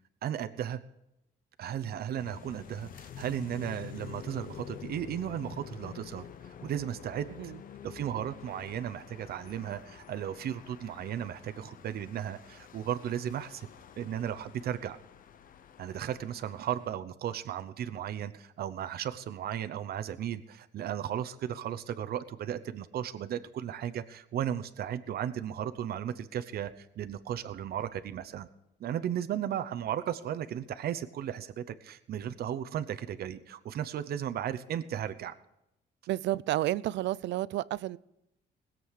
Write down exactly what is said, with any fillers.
أنا قدّها؟ هل ه هل أنا هاكون قدّها؟ هل إن أنا لمّا تظهر المخاطر دي إيه إيه نوع المخاطر اللي هتظهر؟ ولازم أستعد، إمم. لو في مهارات معيّنة محتاج أتعلّمها، أ لو في ردود معيّنة محتاج آخُد بالي منها، وبرضه لازم أحسب إن أنا لو حبّيت أرجع، أنا دخلت مثلًا حرب أو نقاش مع مدير معيّن أو مع شخص معيّن أو مع زميل، لأ أنا خلاص كده خلاص تجرأت وبدأت النقاش وبدأت كل حاجة وأنا مستعد وعندي المهارات والمعلومات الكافية للنقاش أو للمعركة دي مثلًا. أنا بالنسبة لنا بقى معركة صغيرة لكن أنت حاسب كل حساباتك من غير تهور، فأنت كده جريء، وفي نفس الوقت لازم أبقى عارف إمتى هارجع. بالضبط، أو إمتى خلاص اللي هو توقّف